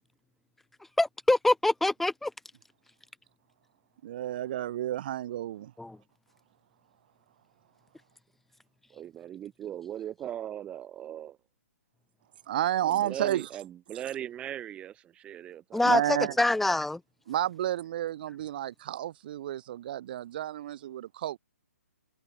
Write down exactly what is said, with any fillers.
Yeah, I got a real hangover. Oh, you better get you a, what is it called? Uh, I ain't on take a Bloody Mary or some shit they were talking Nah, about. take a man. turn on. My Bloody Mary gonna be like coffee with some goddamn Johnny Rancher with a Coke.